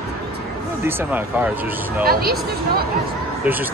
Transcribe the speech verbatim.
A decent amount of cars. There's just no. At least there's no. There's just